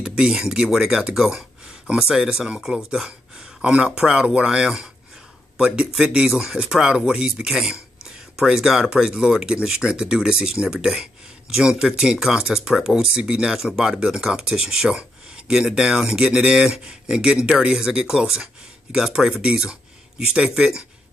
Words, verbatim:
to be and to get where they got to go. I'm going to say this and I'm going to close up. I'm not proud of what I am, but Fit Diesel is proud of what he's became. Praise God, I praise the Lord to give me the strength to do this each and every day. June fifteenth, contest prep, O G C B National Bodybuilding Competition show. Getting it down and getting it in and getting dirty as I get closer. You guys pray for Diesel. You stay fit.